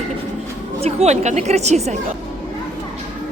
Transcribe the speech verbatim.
Тихонько, не кричи, зайко.